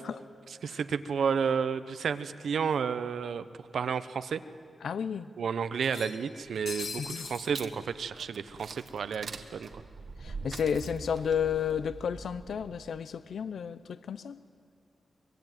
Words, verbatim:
Parce que c'était pour euh, le- du service client euh, pour parler en français Ah oui. ou en anglais à la limite, mais beaucoup de français, donc en fait je cherchais des français pour aller à Lisbonne, quoi. Mais c'est c'est une sorte de, de call center, de service au client, de trucs comme ça?